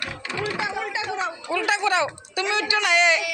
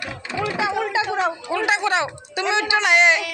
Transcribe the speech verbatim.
উল্টা উল্টা ঘুরাও উল্টা ঘুরাও তুমি উঠছো না।